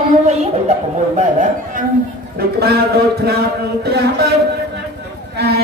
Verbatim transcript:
mùi là mùi mẹ đó đi qua đôi thằng tia